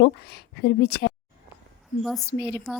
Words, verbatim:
फिर भी छः बस मेरे पास